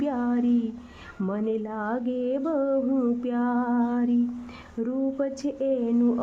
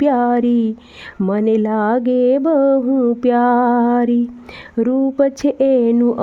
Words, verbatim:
પ્યારી, મને લાગે બહુ પ્યારી. રૂપ છે એનું